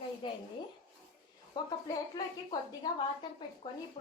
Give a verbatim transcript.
ఇదైంది. ఒక ప్లేట్లోకి కొద్దిగా వాటర్ పెట్టుకొని ఇప్పుడు